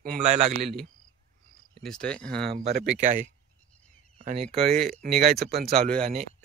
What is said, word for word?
उमलायला लागलेली दिसतंय, बऱ्यापैकी आहे आणि कळी निघायचं पण चालू आहे आणि